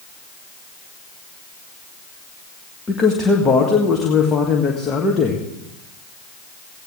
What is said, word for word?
Because Ted Barton was to her father next Saturday.